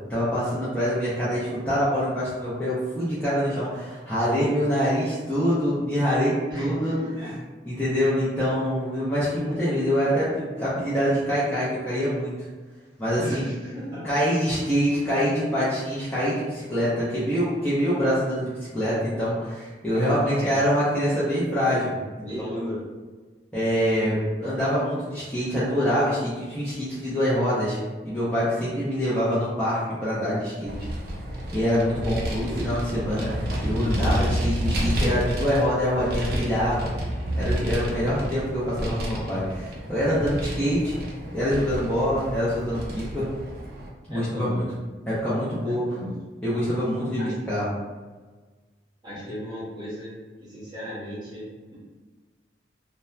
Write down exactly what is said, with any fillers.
Eu estava passando atrás do mercado, aí chutaram a bola embaixo do meu pé, eu fui de cara no chão, ralei meu nariz todo, me ralei tudo, entendeu? Então, eu acho que muitas vezes eu era até apelidado de Caicai, que eu caía muito. Mas assim, caí de skate, caí de patins, caí de bicicleta, quebrei, o- quebrei o braço andando de bicicleta, então eu realmente era uma criança bem frágil. Então, é, andava muito de skate, adorava skate, eu tinha um skate de duas rodas e meu pai sempre me levava no parque para andar de skate. E era muito bom, todo final de semana eu andava de skate, o skate era de duas rodas, a rodinha brilhava. Era, era o melhor tempo que eu passava com meu pai. Eu era andando de skate, era jogando bola, era soltando pipa, gostava muito, época muito boa, eu gostava muito de brincar. Mas teve uma coisa que, sinceramente,